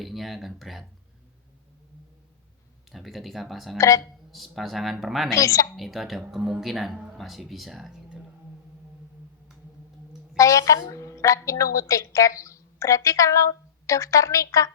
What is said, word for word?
nya akan berat. Tapi ketika pasangan berat. pasangan permanen bisa. Itu ada kemungkinan masih bisa gitu loh. Saya kan lagi nunggu tiket. Berarti kalau daftar nikah